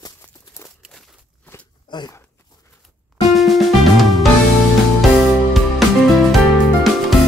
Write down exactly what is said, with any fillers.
Ahí va.